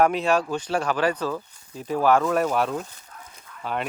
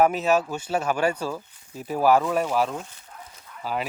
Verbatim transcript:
आम्ही ह्या गोष्टीला घाबरायचो. इथे वारूळ आहे, वारूळ. आणि